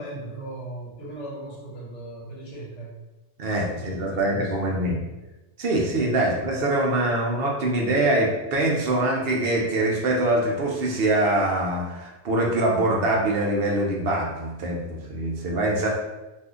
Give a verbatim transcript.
più o meno la conosco per per ricerca, ecco. Eh, sì, esattamente come me. Sì, sì, dai, può essere una- un'ottima idea e penso anche che, che rispetto ad altri posti sia pure più abbordabile a livello di budget. Ecco, se, se vai in Sardegna